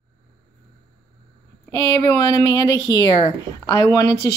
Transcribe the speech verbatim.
Hey everyone, Amanda here. I wanted to